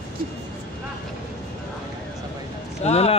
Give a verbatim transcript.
Ano na?